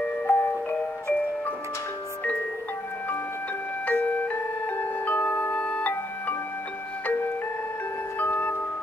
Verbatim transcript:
(no speech)